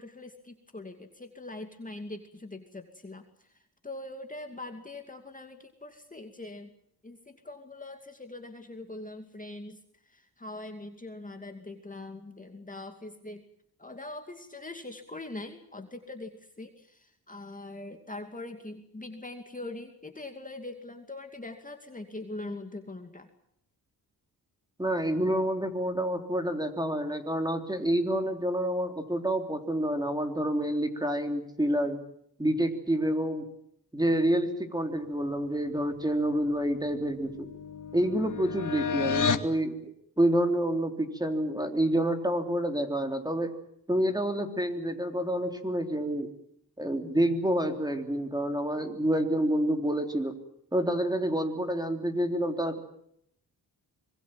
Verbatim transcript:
আসলে স্কিপ করে গেছি, একটু লাইট মাইন্ডেড কিছু দেখতে চাচ্ছিলাম। তো ওটা বাদ দিয়ে তখন আমি কি করছি যে সিটকমগুলো আছে সেগুলো দেখা শুরু করলাম। Friends, how I met your mother দেখলাম, দেন দ্য অফিস দেখ দ্য অফিস যদিও শেষ করি নাই, অর্ধেকটা দেখছি। আর তারপরে কি বিগ ব্যাং থিওরি, এই তো এগুলোই দেখলাম। তোমার কি দেখা আছে নাকি এগুলোর মধ্যে কোনোটা? না, এগুলোর মধ্যে কোনোটা আমার খুব একটা দেখা হয় না, কারণ হচ্ছে এই ধরনের জনর আমার অতটাও পছন্দ হয় না। আমার ধরো মেইনলি ক্রাইম, থ্রিলার, ডিটেকটিভ এবং যে রিয়েলিস্টিক কন্টেন্ট বললাম, যে ধরো চেরনোবিল বা এই টাইপের কিছু, এইগুলো প্রচুর দেখি আমি। কিন্তু ওই ওই ধরনের অন্য ফিকশন এই জনরটা আমার খুব একটা দেখা হয় না। তবে তুমি যেটা বললে ফ্রেন্ডস, এটার কথা অনেক শুনেছি আমি। আহ, দেখবো হয়তো একদিন, কারণ আমার দু একজন বন্ধু বলেছিল। তবে তাদের কাছে গল্পটা জানতে চেয়েছিলাম, তার